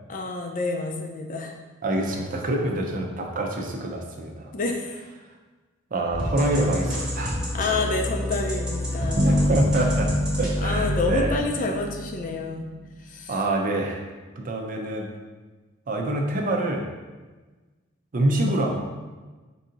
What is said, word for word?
아, 네, 맞습니다. 알겠습니다. 그러면 이제 저는 딱 갈 수 있을 것 같습니다. 네. 아, 호랑이로 가겠습니다. 아, 네, 정답입니다. 아, 너무 네. 빨리 잘 맞추시네요. 아, 네. 그 다음에는, 아, 이번엔 테마를 음식으로 한번